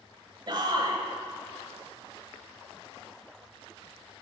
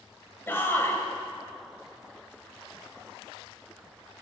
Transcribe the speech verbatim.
Die!